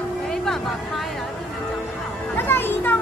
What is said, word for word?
没办法拍了，这能讲不好。那在移动。